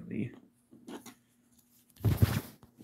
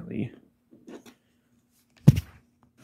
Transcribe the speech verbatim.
Really.